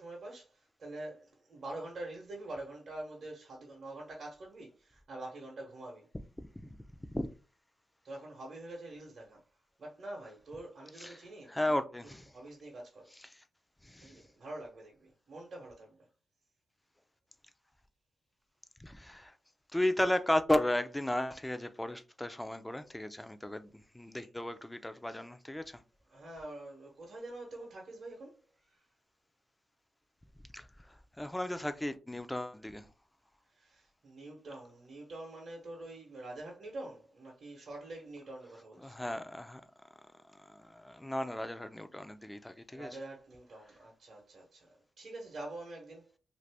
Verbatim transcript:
সময় পাস তাহলে বারো ঘন্টা রিলস দেখবি, বারো ঘন্টার মধ্যে সাত ন ঘন্টা কাজ করবি আর বাকি ঘন্টা ঘুমাবি। তোর এখন হবি হয়ে গেছে রিলস দেখা, বাট না ভাই তোর আমি তো তোকে চিনি, হ্যাঁ ওটাই হবিস নিয়ে কাজ কর, ভালো লাগবে, দেখবি মনটা ভালো থাকবে। তুই তাহলে এক কাজ করবে, একদিন আয়, ঠিক আছে, পরের সপ্তাহে সময় করে, ঠিক আছে, আমি তোকে দেখে দেবো একটু গিটার বাজানো, ঠিক আছে? হ্যাঁ, কোথায় যেন তখন থাকিস ভাই এখন? এখন আমি তো থাকি নিউ টাউনের দিকে। New town? নিউ টাউন মানে তোর ওই রাজারহাট নিউ টাউন নাকি শর্ট লেক নিউ টাউনের কথা বলছিস? হ্যাঁ, না না রাজারহাট নিউ টাউনের দিকেই থাকি, ঠিক আছে? রাজারহাট নিউ টাউন, আচ্ছা আচ্ছা আচ্ছা, ঠিক আছে, যাবো আমি একদিন।